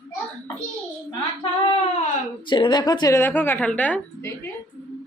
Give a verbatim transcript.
ছেড়ে দেখো ছেড়ে দেখো কাঁঠালটা।